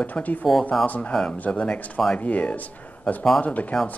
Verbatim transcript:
twenty-four thousand homes over the next five years as part of the Council